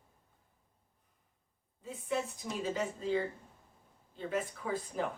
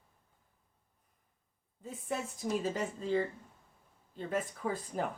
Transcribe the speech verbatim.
This says to me the best, your, your best course, no.